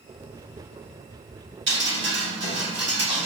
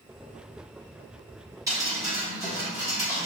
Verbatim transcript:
(no speech)